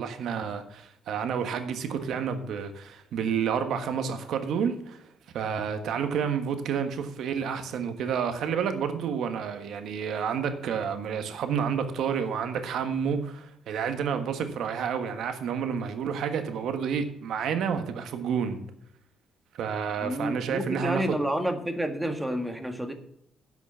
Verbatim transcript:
احنا انا والحاج سيكو طلعنا ب... بالاربع خمس افكار دول. فتعالوا كده نفوت كده نشوف ايه الاحسن وكده. خلي بالك برضو انا يعني عندك آه، صحابنا، عندك طارق وعندك حمو. العيال دي انا بثق في رايها قوي، يعني عارف ان هم لما يقولوا حاجه هتبقى برضو ايه معانا وهتبقى في الجون. ف... فانا مم، شايف ان ممكن احنا كمان ناخد. يطلعونا بفكره جديده، مش واخدين- احنا مش واخدين